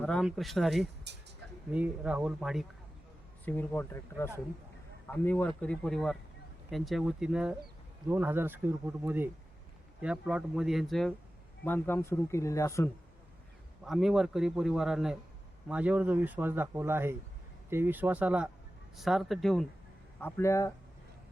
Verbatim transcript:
रामकृष्ण हरी. मी Rahul भाडिक, civil contractor असून आम्ही वारकरी परिवार यांच्या वतीनं दोन हजार स्क्वेअर फूटमध्ये या प्लॉटमध्ये यांचं बांधकाम सुरू केलेले असून आम्ही वारकरी परिवाराने माझ्यावर जो विश्वास दाखवला आहे ते विश्वासाला सार्थ ठेवून आपल्या